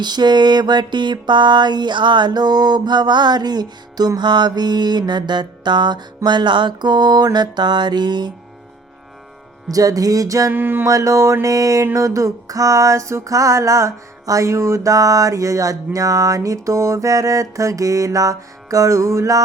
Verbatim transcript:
शेवटी पायी आलो भवारी, तुम्हा विन दत्ता मला कोण तारी. जधी जन्मलो नेणु दुःखा सुखाला, आयुदार्य अज्ञानी तो व्यर्थ गेला. कळूला